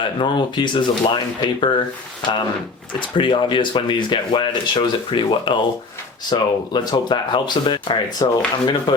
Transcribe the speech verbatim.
Uh, normal pieces of lined paper. Um, it's pretty obvious when these get wet, it shows it pretty well. So let's hope that helps a bit. All right, so I'm gonna put